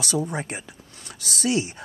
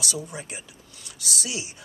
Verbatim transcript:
fossil record. C.